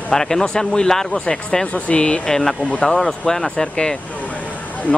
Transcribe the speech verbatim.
para que no sean muy largos, extensos y en la computadora los puedan hacer que